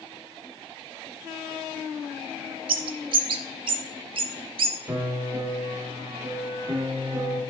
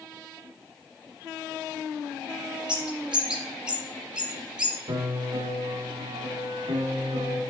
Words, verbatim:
(no speech)